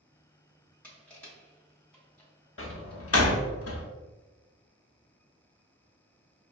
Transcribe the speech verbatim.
(no speech)